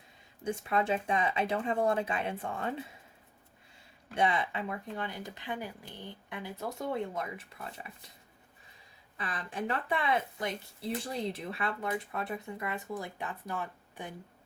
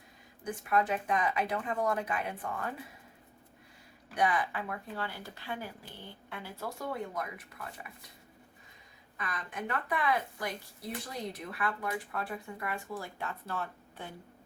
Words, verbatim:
this project that I don't have a lot of guidance on, that I'm working on independently, and it's also a large project. Um, and not that, like, usually you do have large projects in grad school, like, that's not the